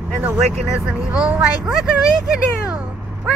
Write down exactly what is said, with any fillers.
And the wickedness and evil, like, look what we can do.